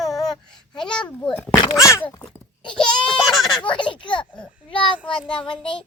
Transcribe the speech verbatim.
है ना बोल को ब्लॉग बंदा बंदे